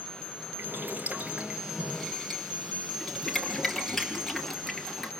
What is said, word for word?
(no speech)